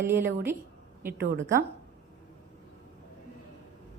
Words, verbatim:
മല്ലിയില കൂടി ഇട്ട് കൊടുക്കാം.